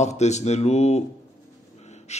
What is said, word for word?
tesnelu